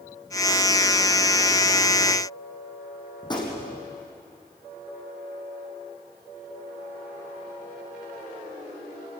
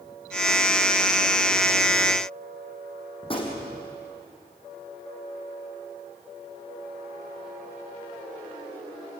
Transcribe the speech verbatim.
(no speech)